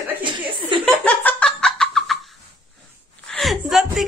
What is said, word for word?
जति